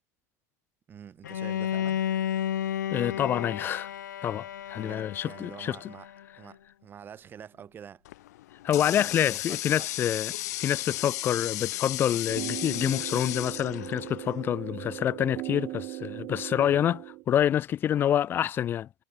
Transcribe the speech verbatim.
امم انت شايف ده فعلا؟ آه، طبعا ايوه. طبعا يعني يعني يعني شفت لو ما شفت. ما ما ما عليهاش خلاف او كده يعني. هو عليها خلاف، في, في ناس آه، في ناس بتفكر بتفضل جيم اوف ثرونز مثلا، في ناس بتفضل مسلسلات تانية كتير، بس بس رأيي انا ورأي ناس كتير ان هو احسن يعني.